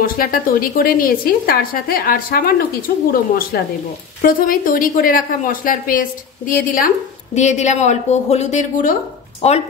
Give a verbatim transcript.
মশলাটা তৈরি করে নিয়েছি, তার সাথে আর সামান্য কিছু গুঁড়ো মশলা দেব। প্রথমেই তৈরি করে রাখা মশলার পেস্ট দিয়ে দিলাম, দিয়ে দিলাম অল্প হলুদের গুঁড়ো, অল্প